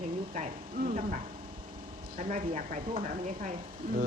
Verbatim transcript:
ยังอยู่ไกลจังหวัดใครมาที่อยากไปโทรหามันยังใคร